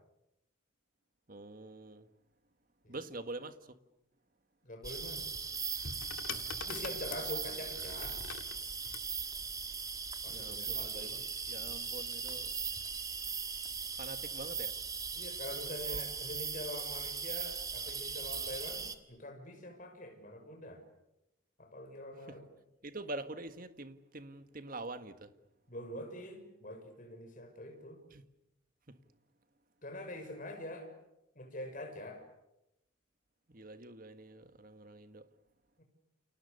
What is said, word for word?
Oh. Bus nggak boleh masuk? Nggak boleh masuk. Siap termasuk kaca-kaca. Ya ampun, ya ampun itu fanatik banget ya. Iya, kalau misalnya Indonesia lawan Malaysia atau Indonesia lawan Thailand, juga bis yang pakai Barakuda. Apalagi lawan itu Barakuda isinya tim tim tim lawan gitu. Dua-dua tim, baik itu Indonesia atau itu. Karena ada yang sengaja mencair kaca. Gila juga ini orang-orang Indo.